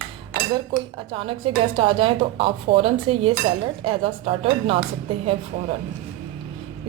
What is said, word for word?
अगर कोई अचानक से गेस्ट आ जाए तो आप फ़ौरन से ये सैलड एज आ स्टार्टर बना सकते हैं फ़ौरन।